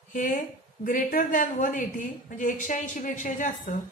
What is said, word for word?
हे greater than one eighty म्हणजे एकशे ऐंशी पेक्षा जास्त